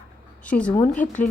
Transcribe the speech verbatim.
शिजवून घेतलेली